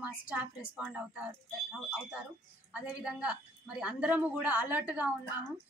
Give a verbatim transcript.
మా staff respond అవుతారు అవుతారు అదే విధంగా మరి అందరము కూడా అలర్ట్ గా ఉన్నాము.